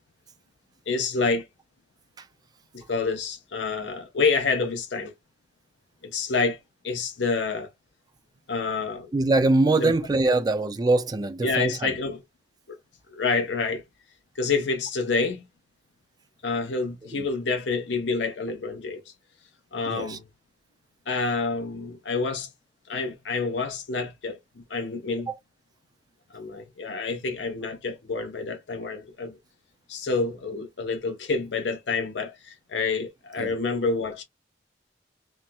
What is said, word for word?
is like, they call this, uh, way ahead of its time. It's like it's the uh, He's like a the modern player that was lost in a yeah, different it's like time. a, right, right. Because if it's today, uh, he'll he will definitely be like a LeBron James. Yes. Um, um, I was I I was not yet. I mean, am I? Yeah, I think I'm not yet born by that time, or I'm, I'm still a, a little kid by that time. But I I Yeah. remember watching